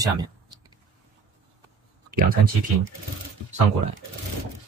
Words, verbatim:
下面两层齐平上过来，